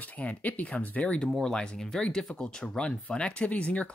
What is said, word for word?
hand, it becomes very demoralizing and very difficult to run fun activities in your